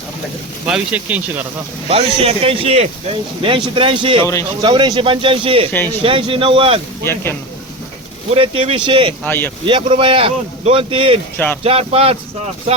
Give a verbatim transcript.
बावीस एक्क्याऐंशी करा का बावीसशे एक्क्याऐंशी ब्याऐंशी त्र्याऐंशी चौऱ्याऐंशी पंच्याऐंशी शहाऐंशी नव्वद एक्क्याण्णव पुरे तेवीसशे एक रुपया दोन तीन चार चार पाच